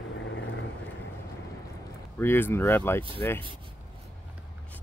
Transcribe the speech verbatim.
We're using the red light today.